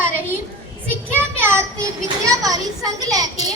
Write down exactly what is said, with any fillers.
ਰਹੀ ਸਿੱਖਿਆ ਪਿਆਰ ਤੇ ਵਿਦਿਆ ਬਾਰੇ ਸੰਗ ਲੈ ਕੇ